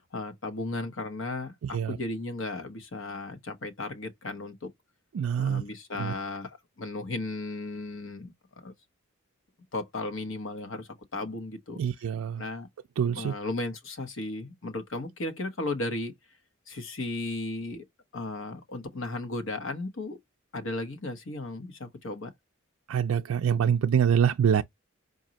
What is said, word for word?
eee, tabungan karena aku Iya. jadinya nggak bisa capai target kan untuk, eee, Nah, bisa bener. menuhin, eee, total minimal yang harus aku tabung gitu. Iya, Nah, betul sih. eee, lumayan susah sih. Menurut kamu kira-kira kalau dari sisi, eee, untuk nahan godaan tuh ada lagi nggak sih yang bisa aku coba? Ada, Kak, yang paling penting adalah bela